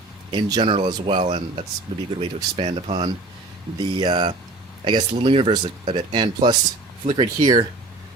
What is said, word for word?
in general as well, and that's would be a good way to expand upon the, uh, I guess, the little universe a, a bit. And plus, if you look right here,